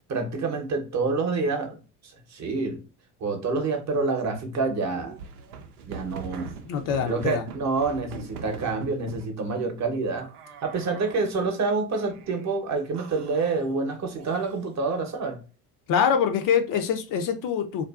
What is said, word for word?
prácticamente todos los días, sí, juego todos los días, pero la gráfica ya, ya no, no te da, creo no que da. No, necesita cambio, necesito mayor calidad. A pesar de que solo sea un pasatiempo, hay que meterle buenas cositas a la computadora, ¿sabes? Claro, porque es que ese, ese es tu, tu